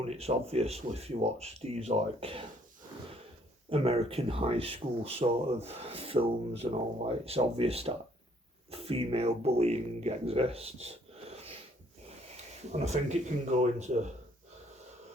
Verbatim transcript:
It's obviously, if you watch these like American high school sort of films and all that, it's obvious that female bullying exists. And I think it can go into